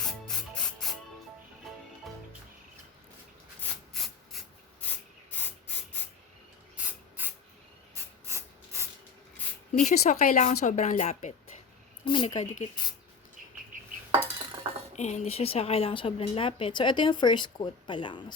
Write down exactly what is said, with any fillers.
Hindi siya so kailangan sobrang lapit. Kami nagkadikit. And hindi siya sa kailangan sobrang lapit. So, ito yung first coat pa lang.